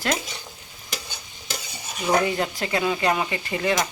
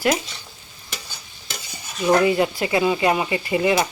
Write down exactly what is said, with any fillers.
লড়েই যাচ্ছে, কেন কি আমাকে ফেলে রাখ